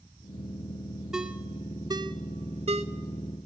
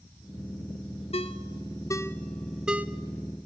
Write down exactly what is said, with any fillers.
(no speech)